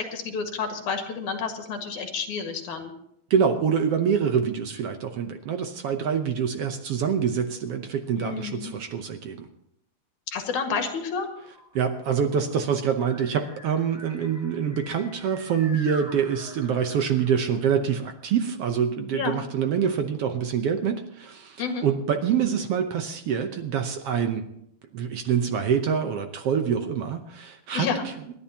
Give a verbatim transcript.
wie du jetzt grad das Beispiel genannt hast, ist natürlich echt schwierig dann. Genau, oder über mehrere Videos vielleicht auch hinweg, ne, dass zwei, drei Videos erst zusammengesetzt im Endeffekt den Mhm. Datenschutzverstoß ergeben. Hast du da 'n Beispiel für? Ja, also das das, was ich grad meinte. Ich habe, ähm, 'n 'n 'n Bekannter von mir, der ist im Bereich Social Media schon relativ aktiv. Also, d der der Ja. macht da 'ne Menge, verdient auch 'n bisschen Geld mit. Mhm. Und bei ihm ist es mal passiert, dass ein, w ich nenne es mal Hater oder Troll, wie auch immer, hat Ja.